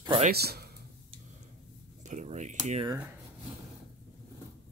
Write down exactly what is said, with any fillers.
price. Put it right here.